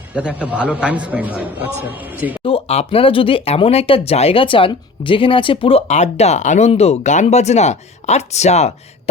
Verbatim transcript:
যাতে একটা ভালো টাইম স্পেন্ড হয়। আচ্ছা ঠিক। তো আপনারা যদি এমন একটা জায়গা চান যেখানে আছে পুরো আড্ডা, আনন্দ, গান বাজনা আর চা,